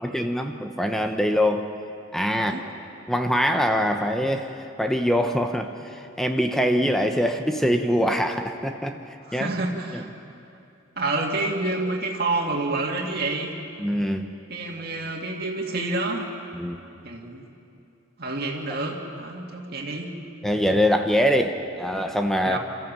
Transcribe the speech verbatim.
Nói chung lắm, mình phải nên đi luôn. À, văn hóa là phải phải đi vô em bê ca với lại Bixi mua quà nhé. Ờ cái mấy cái kho mà bự bự đó như vậy. Ừ. Cái em cái cái Bixi đó. Ừ. Ừ vậy cũng được. Chốt vậy đi. Vậy để đặt vé đi. À, xong mà